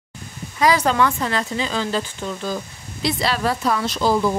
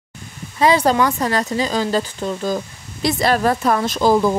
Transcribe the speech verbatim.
Hər zaman sənətini öndə tuturdu. Biz əvvəl tanış olduğumuz